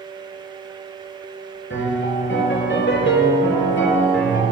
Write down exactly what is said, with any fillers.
(no speech)